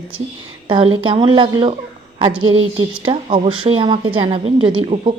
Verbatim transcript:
তাহলে কেমন লাগলো আজকের এই টিপসটা অবশ্যই আমাকে জানাবেন। যদি উপ